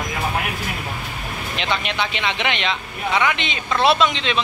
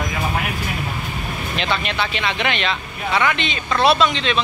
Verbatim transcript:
Yang lamanya di sini nih Bang. Nyetak-nyetakin agarnya ya? Ya, karena di per lubang gitu ya Bang.